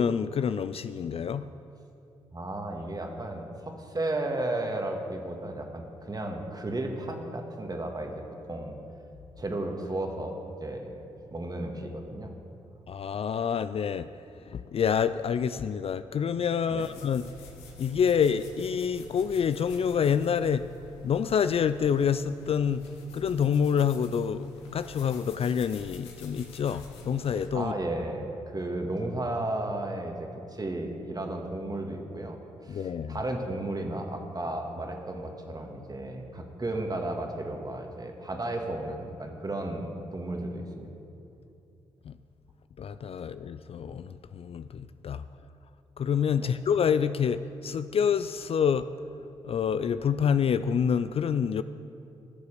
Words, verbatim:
그런 음식인가요? 아, 이게 약간 석쇠라기보다 약간 그냥 그릴판 같은 데다가 이제 보통 재료를 구워서 이제 먹는 음식이거든요. 아, 네. 예, 알- 알겠습니다. 그러면은 이게 이 고기의 종류가 옛날에 농사 지을 때 우리가 썼던 그런 동물하고도 가축하고도 관련이 좀 있죠. 농사에 도움이. 아, 예. 그 농사에 이제 같이 일하던 동물도 있고요. 네. 다른 동물이나 아까 말했던 것처럼 이제 가끔 가다가 재료가 이제 바다에서 오는 약간 그런 동물들도 있습니다. 바다에서 오는 동물도 있다. 그러면 재료가 이렇게 섞여서 어, 이렇게 불판 위에 굽는 그런